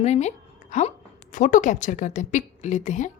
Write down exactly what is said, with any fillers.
कैमरे में हम फ़ोटो कैप्चर करते हैं, पिक लेते हैं